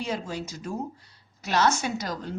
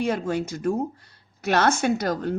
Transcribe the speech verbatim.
we are going to do class interval